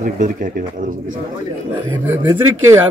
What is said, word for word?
ಬೆದರಿಕೆ ಹಾಕಿದ್ದಾರೆ. ಬೆದರಿಕೆ